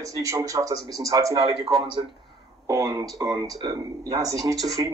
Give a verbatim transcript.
League schon geschafft, dass sie bis ins Halbfinale gekommen sind und, und ähm, ja, sich nicht zufrieden